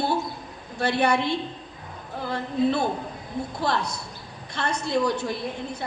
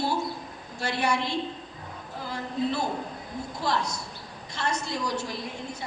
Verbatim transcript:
વરિયાળી નો મુખવાસ ખાસ લેવો જોઈએ. એની